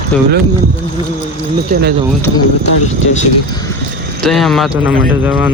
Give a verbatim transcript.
તો વ્લોગમાં નિચે રહેજો, હું તમને બતાવીશ જશે. તો અહીંયા માતાના માટે જવાનું.